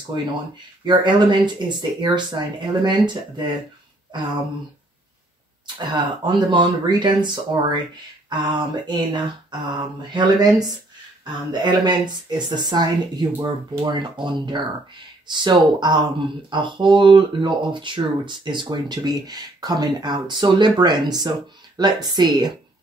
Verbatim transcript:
going on. Your element is the air sign element, the um, uh, on the moon readings or um, in um, elements. Um, the elements is the sign you were born under. So um, a whole lot of truths is going to be coming out. So Librans, so let's see.